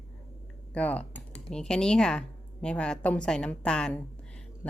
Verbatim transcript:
ก็มีแค่นี้ค่ะในผักต้มใส่น้ำตาล